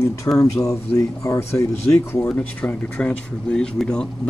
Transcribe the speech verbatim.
In terms of the r theta z coordinates, trying to transfer these, we don't